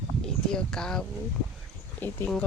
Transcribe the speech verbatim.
Ito yung cow eating